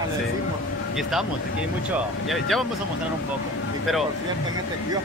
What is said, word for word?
Sí. Aquí estamos, aquí hay mucho, ya, ya vamos a mostrar un poco, pero... Por cierto, gente, yo